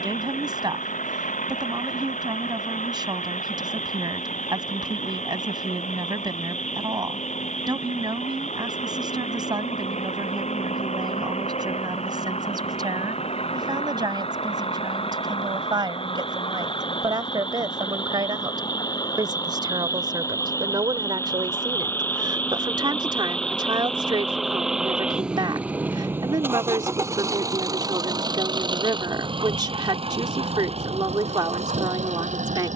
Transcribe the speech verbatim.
gave him the stuff, but the moment he had thrown it over his shoulder, he disappeared, as completely as if he had never been there at all. "Don't you know me?" asked the Sister of the Sun, bending over him where he lay, almost driven out of his senses with terror. He found the giants busy trying to kindle a fire and get some light, but after a bit someone cried out, "Is it this terrible serpent?" Though no one had actually seen it. But from time to time a child strayed from home and never came back, and then mothers would forbid the other children to go near the river, which had juicy fruits and lovely flowers growing along its banks.